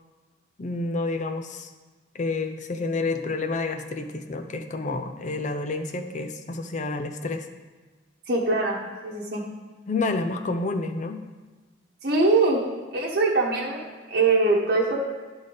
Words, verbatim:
no digamos, eh, se genere el problema de gastritis, ¿no? Que es como eh, la dolencia que es asociada al estrés. Sí, claro, sí, sí, sí. Es una de las más comunes, ¿no? Sí, eso y también eh, todo eso